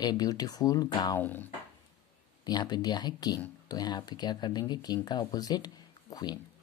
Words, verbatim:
A beautiful gown, यहाँ पे दिया है किंग, तो यहाँ पे क्या कर देंगे, किंग का ऑपोजिट क्वीन।